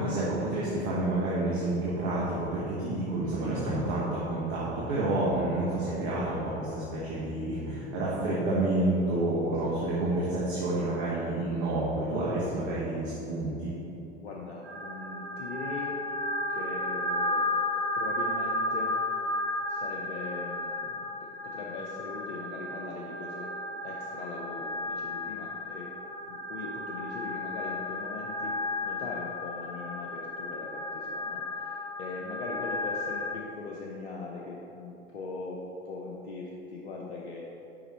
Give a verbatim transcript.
Ma sai, potresti farmi magari un esempio pratico? Perché ti dico, insomma, noi stiamo tanto a contatto, però, mhmm, non so, si è creato un po' questa specie di raffreddamento, no, sulle conversazioni magari innocue. Tu avresti magari degli spunti? Guarda, mhmm, ti direi che, ehm, probabilmente sarebbe mhmm, p potrebbe essere utile magari parlare di cose extra lavoro, come dicevi prima, e in cui appunto mi dicevi che magari in quei momenti notavi un po' una minima apertura da parte sua, no, e magari quello può essere un piccolo segnale che, mhmm, può può dirti: "Guarda che